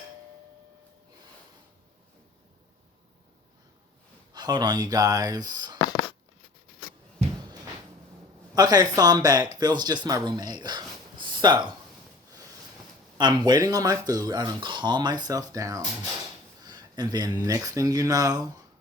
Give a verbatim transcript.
Hold on, you guys. Okay, so I'm back. That was just my roommate. So, I'm waiting on my food. I done calm myself down. And then next thing you know,